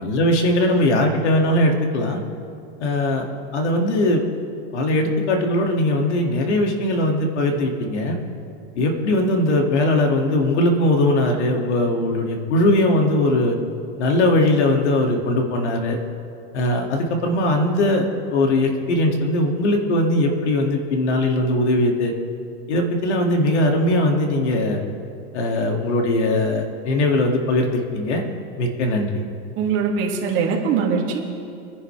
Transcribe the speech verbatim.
நல்ல விஷயங்கள நம்ம யார்கிட்ட வேணாலும் எடுத்துக்கலாம். அ அத வந்து பல எடுத்துக்காட்டுகளோட நீங்க வந்து நெறைய விஷயங்கள வந்து பகிர்ந்துக்கிட்டீங்க. எப்படி வந்து அந்த மேலாளர் வந்து உங்களுக்கும் உதவுனாரு, உங்க உங்களுடைய குழுவையும் வந்து ஒரு நல்ல வழியில வந்து அவரு கொண்டு போனாரு. அ அதுக்கப்புறமா அந்த ஒரு எக்ஸ்பீரியன்ஸ் வந்து உங்களுக்கு வந்து எப்படி வந்து பின்னாளில் வந்து உதவியது? இத பத்திலாம் வந்து மிக அருமையா வந்து நீங்க உங்களுடைய நினைவுகள வந்து பகிர்ந்துக்கிட்டீங்க. மிக்க நன்றி. உங்களோட பேசினதுல எனக்கும் மகிழ்ச்சி.